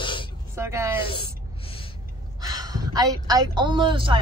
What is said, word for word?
So guys, I I almost I